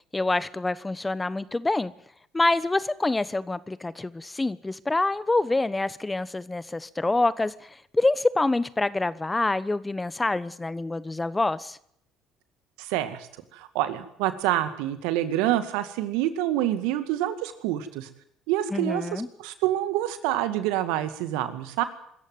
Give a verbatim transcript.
Eu acho que vai funcionar muito bem. Mas você conhece algum aplicativo simples para envolver, né, as crianças nessas trocas, principalmente para gravar e ouvir mensagens na língua dos avós? Certo. Olha, WhatsApp e Telegram facilitam o envio dos áudios curtos e as crianças Uhum. costumam gostar de gravar esses áudios, sabe?